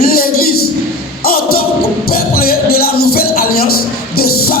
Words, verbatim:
l'église en tant que peuple de la nouvelle alliance de sa